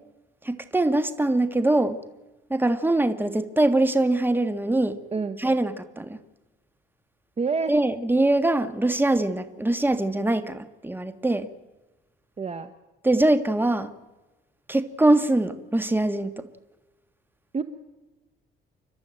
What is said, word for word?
ひゃくてん出したんだけど、だから本来だったら絶対ボリショイに入れるのにうん入れなかったのよ。えで理由がロシア人だロシア人じゃないからって言われて、ー、うわでジョイカは結婚すんのロシア人と。